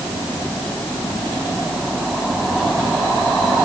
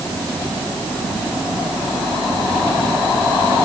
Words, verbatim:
(no speech)